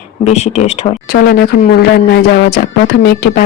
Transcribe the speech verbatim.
বেশি টেস্ট হয়। চলেন এখন মূল রান্নায় যাওয়া যাক। প্রথমে একটি